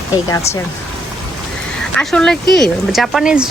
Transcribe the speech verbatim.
এই গাছের। আসলে কি জাপানিজ